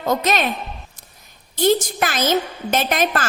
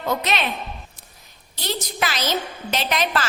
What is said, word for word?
Okay. Each time that I pass